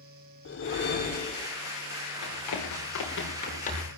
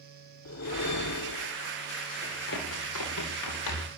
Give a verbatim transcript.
(no speech)